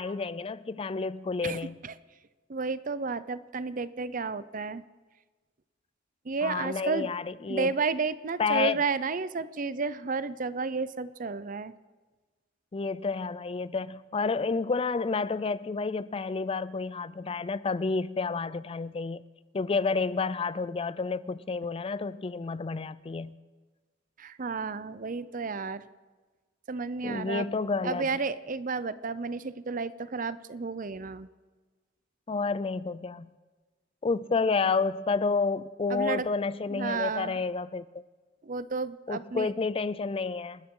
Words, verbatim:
ही जाएंगे ना उसकी फैमिली उसको लेने। वही तो बात है, पता नहीं देखते क्या होता है। ये हाँ आजकल नहीं यार ये डे बाय डे इतना चल रहा पह है ना, ये सब चीजें हर जगह ये सब चल रहा है। ये तो है भाई, ये तो है। और इनको ना मैं तो कहती हूँ भाई, जब पहली बार कोई हाथ उठाए ना तभी इस पे आवाज उठानी चाहिए, क्योंकि अगर एक बार हाथ उठ गया और तुमने कुछ नहीं बोला ना तो उसकी हिम्मत बढ़ जाती है। हाँ वही तो यार, समझ नहीं आ रहा ये अब। तो अब गलत। यार ए- एक बार बता, मनीषा की तो लाइफ तो खराब हो गई ना। और नहीं तो क्या। उसका क्या, उसका तो अब वो लड़क तो नशे में ही हमेशा हाँ, रहेगा फिर तो। वो तो उसको अपनी, इतनी टेंशन नहीं है।